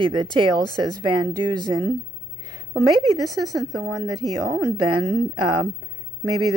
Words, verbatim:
The tail says Van Duzen. Well, maybe this isn't the one that he owned then. Um, maybe